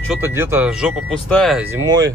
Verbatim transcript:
Что-то где-то жопа пустая, зимой